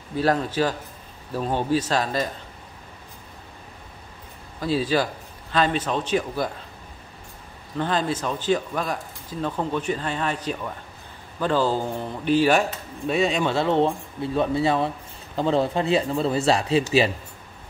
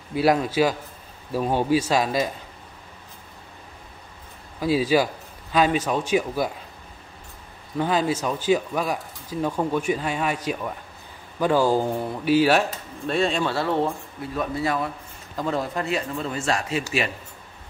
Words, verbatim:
Bi lăng được chưa? Đồng hồ bi sàn đây ạ. Có nhìn thấy chưa? hai mươi sáu triệu cơ ạ. Nó hai mươi sáu triệu bác ạ, chứ nó không có chuyện hai mươi hai triệu ạ. Bắt đầu đi đấy, đấy là em ở Zalo á, bình luận với nhau á, nó bắt đầu phát hiện, nó bắt đầu mới giả thêm tiền.